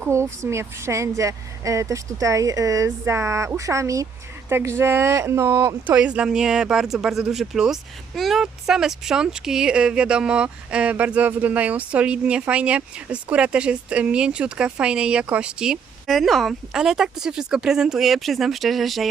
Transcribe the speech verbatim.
w sumie wszędzie, też tutaj za uszami. Także no, to jest dla mnie bardzo, bardzo duży plus. No, same sprzączki, wiadomo, bardzo wyglądają solidnie, fajnie. Skóra też jest mięciutka, fajnej jakości. No, ale tak to się wszystko prezentuje. Przyznam szczerze, że